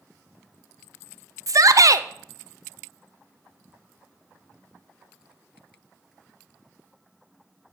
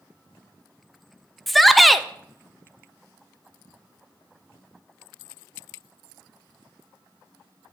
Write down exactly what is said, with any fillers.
Stop it!